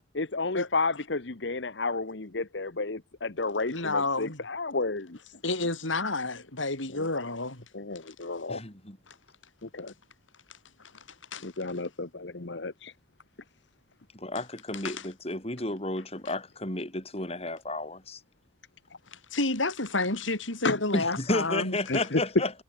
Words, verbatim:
It's only five because you gain an hour when you get there, but it's a duration no, of six hours. It is not, baby girl. Baby girl. Okay. Y'all know something much. Well, I could commit to, if we do a road trip, I could commit to two and a half hours. See, that's the same shit you said the last time.